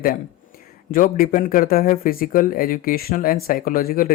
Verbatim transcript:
them. Job depend करता है physical, educational and psychological